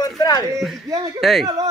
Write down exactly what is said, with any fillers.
Ehi!